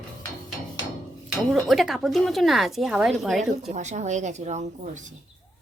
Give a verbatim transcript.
ওটা কাপড় দিয়ে মোছো না, সেই হাওয়ায় ঘরে ঢুকছে। ঘষা হয়ে গেছে, রং করছে।